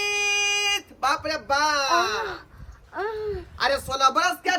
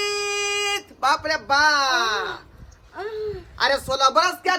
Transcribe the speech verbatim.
बाप रे बाप. अरे सोळा बरस क्या